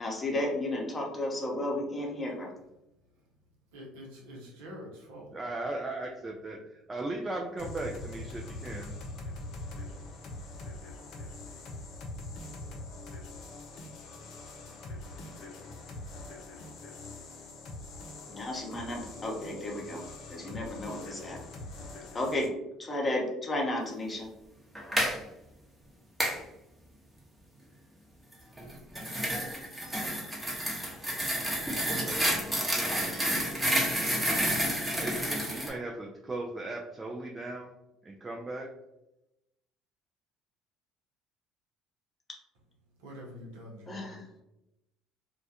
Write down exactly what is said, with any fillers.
I see that you didn't talk to her so well we can't hear her. It, it's it's Jared's fault. I, I, I accept that. Uh, leave out and come back, Tanisha, if you can. Now she might not. Okay, there we go. Because you never know what this happens. Okay, try that. Try now, Tanisha. Close the app totally down and come back. What have you done, Jared?